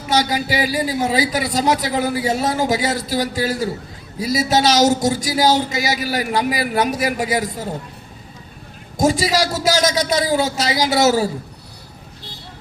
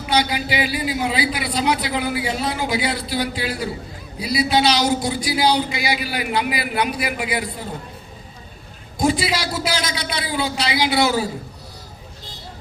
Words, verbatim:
ನಾಲ್ಕು ಗಂಟೆಯಲ್ಲಿ ನಿಮ್ಮ ರೈತರ ಸಮಸ್ಯೆಗಳನ್ನು ಎಲ್ಲಾನು ಬಗೆಹರಿಸ್ತೀವಿ ಅಂತ ಹೇಳಿದ್ರು. ಇಲ್ಲಿ ತನ ಅವ್ರ ಕುರ್ಚಿನೇ ಅವ್ರ ಕೈಯಾಗಿಲ್ಲ, ನಮ್ಮ ನಮ್ದೇನು ಬಗೆಹರಿಸ್ತಾರೋ. ಕುರ್ಚಿಗಾಗಿ ಗುದ್ದಾಡಕತ್ತಾರೆ ಇವರು ತಾಯಿಗಂಡ್ರವ್ರು.